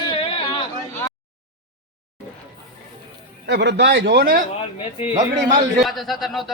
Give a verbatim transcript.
એ ભરતભાઈ જો ને લગડી માલ છે.